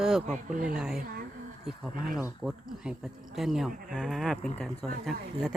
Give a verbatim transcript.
เออขอบคุณหลายๆที่ขอมาหล่อกดให้ปฏิทินแนวค่ะเป็นการสอยทั้งและ